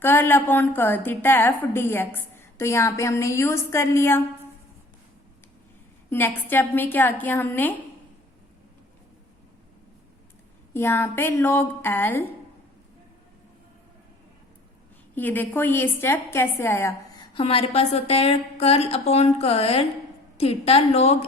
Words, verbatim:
Curl upon curl theta F D x. तो यहाँ पे हमने यूज कर लिया। नेक्स्ट स्टेप में क्या किया हमने, यहाँ पे log L, ये देखो ये स्टेप कैसे आया, हमारे पास होता है curl upon curl theta log